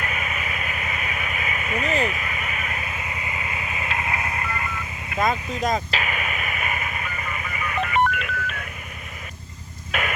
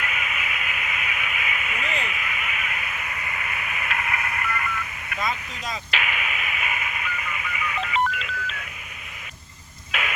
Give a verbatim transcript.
শুনিস? ডাক তুই ডাক।